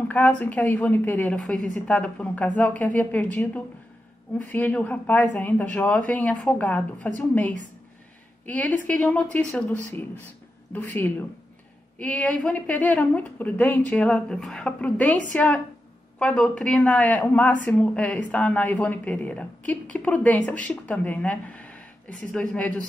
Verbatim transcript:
Um caso em que a Ivone Pereira foi visitada por um casal que havia perdido um filho, um rapaz ainda jovem, afogado, fazia um mês. E eles queriam notícias dos filhos, do filho. E a Ivone Pereira, muito prudente, ela, a prudência com a doutrina, é, o máximo é, está na Ivone Pereira. Que, que prudência, o Chico também, né? Esses dois médios